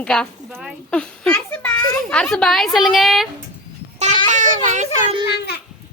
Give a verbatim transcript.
அரசு பாய் சொல்லுங்க.